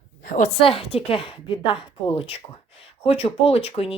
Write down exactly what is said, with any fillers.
Оце тільки біда полочку. Хочу полочку і